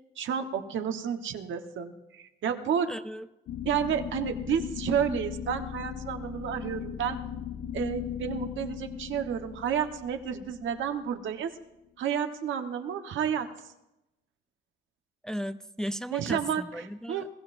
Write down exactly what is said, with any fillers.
şu an okyanusun içindesin. Ya bu Evet. yani hani biz şöyleyiz. Ben hayatın anlamını arıyorum. Ben e, beni mutlu edecek bir şey arıyorum. Hayat nedir? Biz neden buradayız? Hayatın anlamı hayat. Evet, yaşamak Yaşamak. aslında ya Hı. da